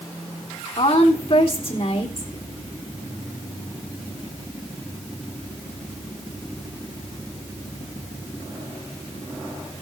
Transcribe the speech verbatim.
On first night,